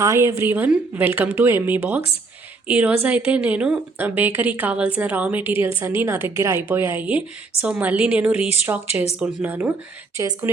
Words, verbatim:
Hi everyone, welcome to Emmy box. ఈరోజు అయితే నేను బేకరీ కావాల్సిన రా మెటీరియల్స్ అన్నీ నా దగ్గర అయిపోయాయి. సో మళ్ళీ నేను రీస్టాక్ చేసుకుంటున్నాను. చేసుకునే